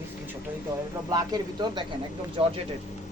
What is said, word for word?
স্ক্রিনশটটা নিতে পারেন। এটা ব্ল্যাকের ভিতর দেখেন একদম জর্জেটের,